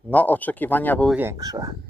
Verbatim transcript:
No, oczekiwania były większe.